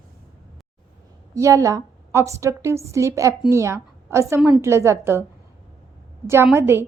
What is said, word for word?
याला obstructive sleep apnea असं म्हटलं जातं, ज्यामध्ये